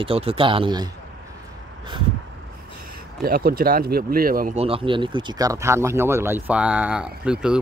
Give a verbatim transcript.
châu thứ ca này ngày con chán chỉ việc lia và một con đọc nhiên cứ chỉ cà than mà nhóm lại pha từ từ